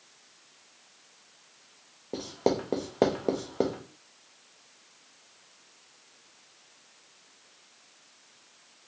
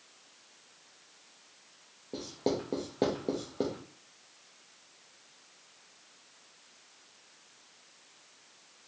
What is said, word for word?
(no speech)